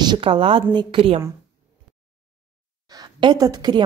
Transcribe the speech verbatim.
шоколадный крем. Этот крем